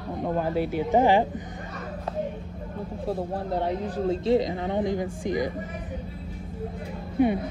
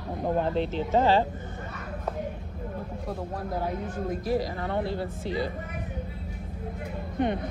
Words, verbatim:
I don't know why they did that. Looking for the one that I usually get and I don't even see it. Hmm.